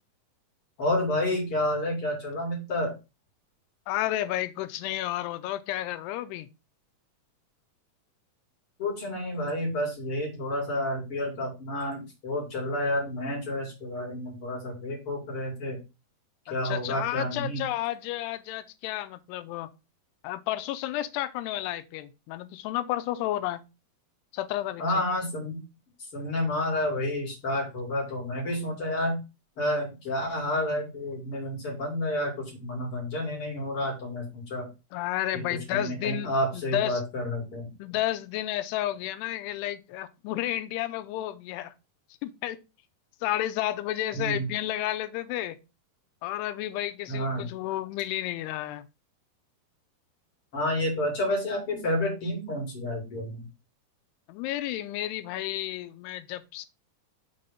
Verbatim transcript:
और भाई क्या हाल है, क्या चल रहा मित्र। अरे भाई कुछ नहीं। और बताओ क्या कर रहे हो अभी। कुछ नहीं भाई, बस यही थोड़ा सा आईपीएल का अपना वो चल रहा है यार, मैच है इसके बारे में थोड़ा सा देख होक रहे थे। क्या अच्छा अच्छा होगा क्या अच्छा नहीं। अच्छा आज आज आज क्या मतलब। अ, परसों से ना स्टार्ट होने वाला आईपीएल। मैंने तो सुना परसों से हो रहा है, सत्रह तारीख हाँ से। हाँ, सुन सुनने में आ रहा है वही स्टार्ट होगा, तो मैं भी सोचा यार अ, क्या हाल है कि इतने दिन से बंद है यार, कुछ मनोरंजन ही नहीं हो रहा, तो मैं सोचा अरे कि भाई कुछ कहीं दस ना दिन कहीं आपसे ही दस बात कर लेते हैं। दस दिन ऐसा हो गया ना कि लाइक पूरे इंडिया में वो हो गया कि भाई साढ़े सात बजे से हम्म, आईपीएल लगा लेते थे। और अभी भाई किसी को कुछ हाँ वो मिल ही नहीं रहा है। हाँ, ये तो अच्छा। वैसे आपकी फेवरेट टीम कौन सी है आईपीएल में? मेरी मेरी भाई मैं जब